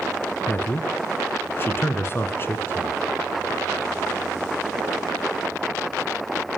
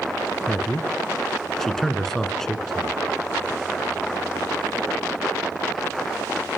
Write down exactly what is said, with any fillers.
Maybe. She turned herself cheek to me.